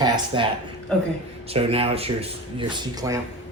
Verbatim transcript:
past that. Okay. So now it's your, your C-clamp.